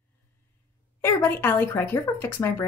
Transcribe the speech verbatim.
Hey everybody, Allie Craig here for Fix My Brain.